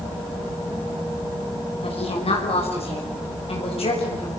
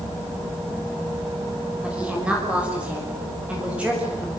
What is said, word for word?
But he had not lost his head, and was jerking from